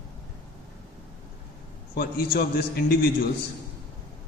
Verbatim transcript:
For each of these individuals,